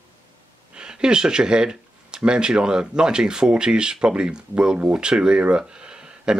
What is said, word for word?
Here's such a head mounted on a nineteen forties, probably World War Two era M